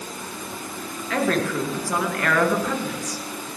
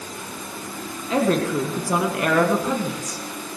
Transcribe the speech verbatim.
Every crew puts on an air of repugnance.